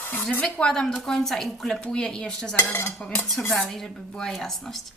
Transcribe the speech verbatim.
Także wykładam do końca i uklepuję i jeszcze zaraz Wam powiem co dalej, żeby była jasność.